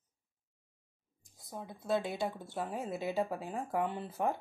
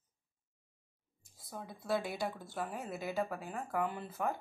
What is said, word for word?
So அடுத்ததாக data கொடுத்துருக்காங்க. இந்த டேட்டா பார்த்தீங்கன்னா காமன் ஃபார்